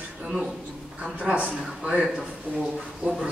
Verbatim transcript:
ну, контрастных поэтов по образу